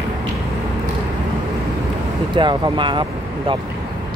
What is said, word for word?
ที่เจ้าเข้ามาครับดรอป